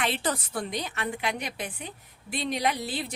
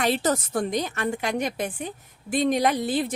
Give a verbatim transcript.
height వస్తుంది, అందుకని చెప్పేసి దీన్ని ఇలా లీవ్